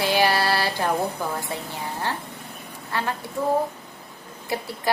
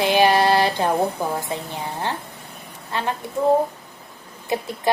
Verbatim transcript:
Saya dawuh bahwasanya anak itu ketika